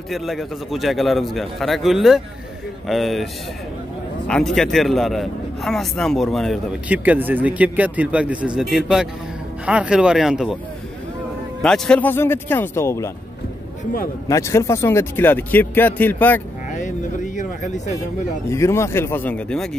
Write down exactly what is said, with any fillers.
Terlarga qiziquvchi akalarimizga Qorako'lli antika terlari hammasidan bor mana bu yerda. Kepka desangiz, kepka, telpak desangiz, telpak, har xil varianti bor. Necha xil fasonga tikamiz tavo bilan? Tushunmadim. Necha xil fasonga tikiladi? Kepka, telpak, endi bir yigirma xil desangiz ham bo'ladi. yigirma xil fasonga, demak